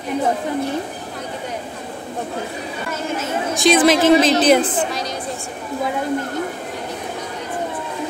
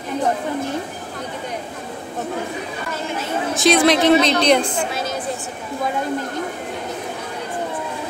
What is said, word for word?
And what's her name? Okay. She is making B T S. My name is Jessica. What are you making?